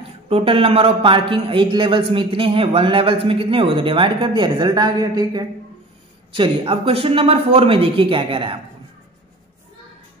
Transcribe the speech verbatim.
Total number of parking eight levels में इतने हैं, वन लेवल्स में कितने हो, तो डिवाइड कर दिया, रिजल्ट आ गया। ठीक है, चलिए अब क्वेश्चन नंबर फोर में देखिए क्या कह रहा है आपको।